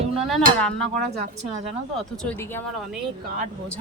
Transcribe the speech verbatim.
উনানে না রান্না করা যাচ্ছে না জানো তো, অথচ ওইদিকে আমার অনেক কাঠ বোঝা